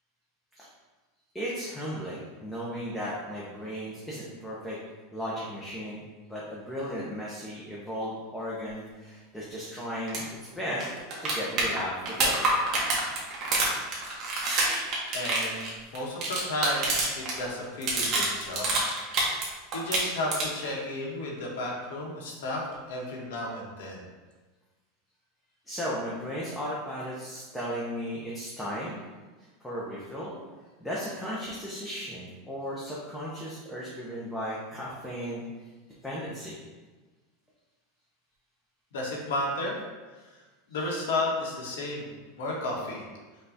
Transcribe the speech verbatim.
It's humbling knowing that my brain isn't a perfect logic machine, but a brilliant, messy, evolved organ that's just trying its best to get me laugh together. And most of the time, it does a pretty good job. You just have to check in with the backroom staff every now and then. So my brain's autopilot's telling me it's time for a refill. That's a conscious decision or subconscious urge driven by caffeine dependency. Does it matter? The result is the same, more coffee.